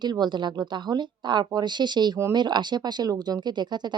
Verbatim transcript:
Till বলতে লাগলো। তাহলে? তারপরে সে সেই হোমের আশেপাশে লোকজনকে দেখাতে